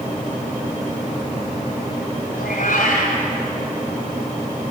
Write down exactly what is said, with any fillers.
(no speech)